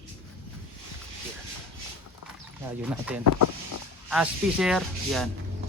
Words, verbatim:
Layo natin. Aspi sir, yan.